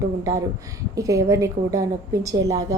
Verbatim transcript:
ఉంటారు. ఇక ఎవరిని కూడా నొప్పించేలాగా